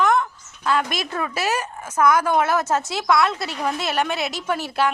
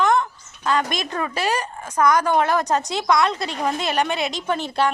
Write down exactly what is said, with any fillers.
Beetroot சாதம் உள்ள வச்சாச்சு. பால் கறிக்கு வந்து எல்லாமே ரெடி பண்ணியிருக்காங்க.